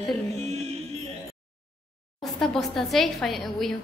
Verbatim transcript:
बस्दा बस्दा चाहिँ उयो